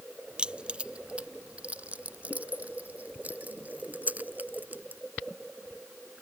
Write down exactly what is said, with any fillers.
(no speech)